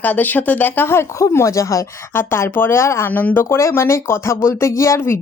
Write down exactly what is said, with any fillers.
কাদের সাথে দেখা হয়, খুব মজা হয়। আর তারপরে আর আনন্দ করে মানে কথা বলতে গিয়ে আর